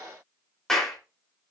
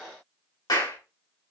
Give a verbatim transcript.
(no speech)